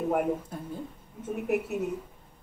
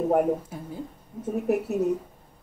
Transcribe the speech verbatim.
wa lọ nítorí pé kí ni